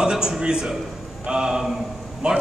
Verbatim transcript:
Mother Teresa. Um,